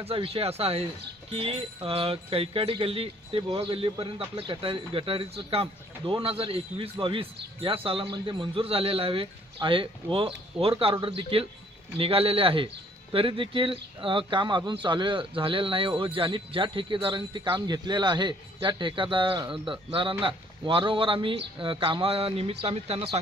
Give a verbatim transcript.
चा विषय असा आहे की कैकाडी गल्ली ते बोवा गल्लीपर्यंत आपलं गटारी गटारीचं काम दोन हजार एकवीस बावीस या सालामध्ये मंजूर झालेलं आहे आहे व वर्क ऑर्डर देखील निघालेले आहे। तरी देखील काम अजून चालू झालेलं नाही व ज्यांनी ज्या ठेकेदारांनी ते काम घेतलेलं आहे त्या ठेकेदारांना वारंवार आम्ही कामानिमित्त आम्ही त्यांना